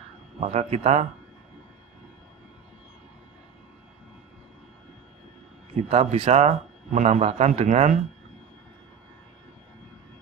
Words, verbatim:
maka kita kita bisa menambahkan dengan